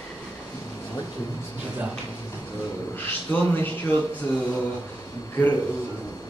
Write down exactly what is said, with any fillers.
Да. Что насчет